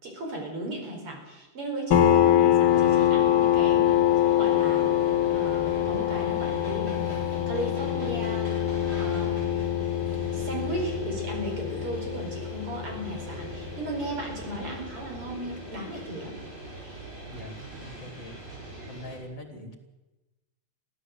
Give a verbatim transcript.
Chị không phải là đứa nghiện hải sản, nên với chị hải sản chị chỉ ăn những cái gọi là uh, có một cái nó gọi là California uh, sandwich thì chị ăn mấy kiểu thôi, chứ còn chị không có ăn hải sản. Nhưng mà nghe bạn chị nói là ăn khá là ngon nên đáng để thử. Dạ, hôm nay em nói chuyện